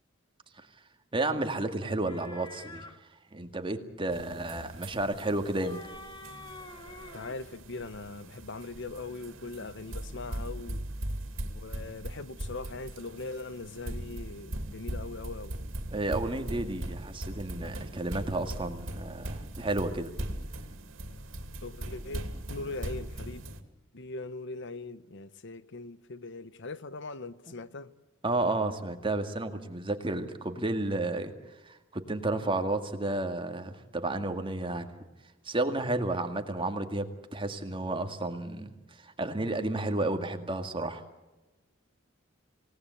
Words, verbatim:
ايه يا عم الحالات الحلوة اللي على الواتس دي؟ انت بقيت آه، مشاعرك حلوة كده امتى؟ انت عارف يا كبير، انا بحب عمرو دياب قوي وكل اغانيه بسمعها و... وبحبه بصراحه. يعني فالاغنيه اللي انا منزلها دي جميله قوي قوي قوي. ايه اغنية ايه دي؟ حسيت ان كلماتها اصلا آه، حلوة كده. اغنيه نور العين حبيبي يا نور العين يا ساكن في بالي، مش عارفها طبعا، انت سمعتها؟ اه اه سمعتها، بس انا ما كنتش متذكر الكوبليه اللي كنت انت رافعه على الواتس ده تبع انهي اغنية يعني. بس هي اغنية حلوة عامة، وعمرو دياب بتحس ان هو اصلا اغانيه القديمة حلوة قوي، بحبها الصراحة.